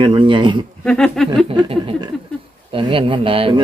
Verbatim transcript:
เงินมันใหญ่ตอนเงินมันหลาย